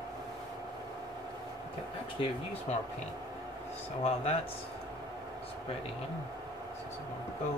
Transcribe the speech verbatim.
I could actually have used more paint. So while that's spreading, this is going to go